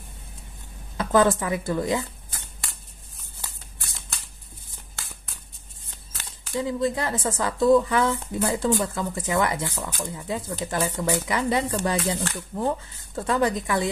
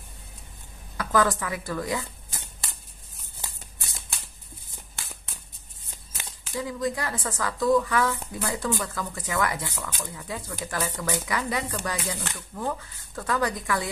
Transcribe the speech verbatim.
Aku harus tarik dulu ya. Dan mungkin ada sesuatu hal dimana itu membuat kamu kecewa aja kalau aku lihat ya. Coba kita lihat kebaikan dan kebahagiaan untukmu, terutama bagi kalian